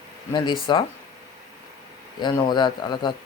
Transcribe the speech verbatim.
Melissa. You know that a lot of